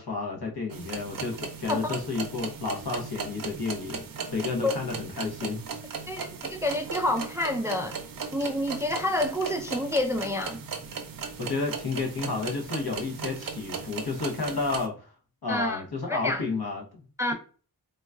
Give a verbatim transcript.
刷了在电影院，我就觉得这是一部老少咸宜的电影，每个人都看得很开心。就感觉挺好看的。你你觉得它的故事情节怎么样？我觉得情节挺好的，就是有一些起伏，就是看到啊、呃，就是敖丙嘛。嗯